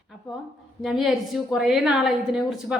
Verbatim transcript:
അപ്പോൾ ഞാൻ വിചാരിച്ചു കുറേ നാളായി ഇതിനെക്കുറിച്ച്